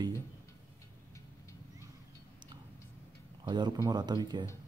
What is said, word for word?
हज़ार रुपये में और आता भी क्या है।